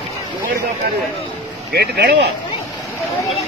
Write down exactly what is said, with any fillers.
gate Garhwa